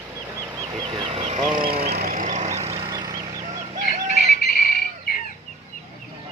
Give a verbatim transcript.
Oh.